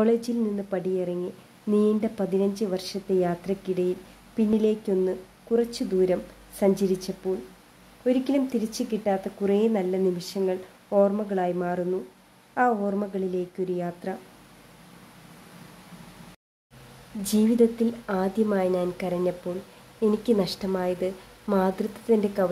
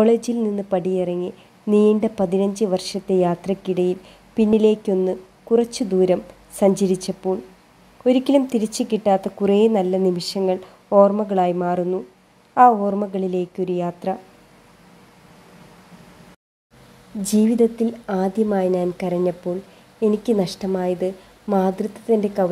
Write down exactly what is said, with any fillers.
കോളേജിൽ നിന്ന് പടിയിറങ്ങി നീണ്ട പതിനഞ്ച് വർഷത്തെ യാത്രക്കിടയിൽ പിന്നിലേക്കൊന്ന് കുറച്ചു ദൂരം സഞ്ചരിച്ചപ്പോൾ ഒരിക്കലും തിരിച്ചു കിട്ടാത്ത കുറേ നല്ല നിമിഷങ്ങൾ ഓർമ്മകളായി മാറുന്നു. ആ ഓർമ്മകളിലേക്കൊരു യാത്ര. ജീവിതത്തിൽ ആദ്യമായി ഞാൻ കരഞ്ഞപ്പോൾ എനിക്ക് നഷ്ടമായത് മാതൃത്വത്തിൻ്റെ കവ